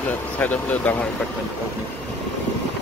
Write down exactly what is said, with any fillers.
সাইডে হলে ডাঙৰ এপাৰ্টমেণ্ট